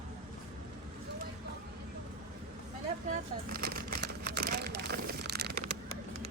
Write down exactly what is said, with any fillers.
May lap ka natin.